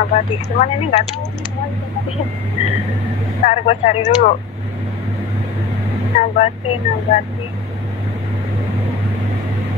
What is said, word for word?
Abadi, cuman ini nggak tahu. Ntar gue cari dulu. Nabati, nabati.